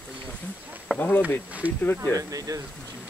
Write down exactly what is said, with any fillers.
Mohlo být, tři čtvrtě.